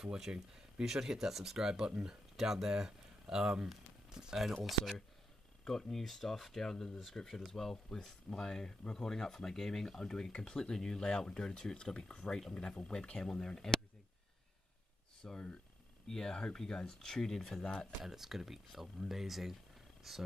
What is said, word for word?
for watching. Be sure to hit that subscribe button down there, um, and also got new stuff down in the description as well with my recording app for my gaming. I'm doing a completely new layout with Dota two. It's going to be great. I'm going to have a webcam on there and everything. So, yeah, I hope you guys tune in for that, and it's going to be amazing. So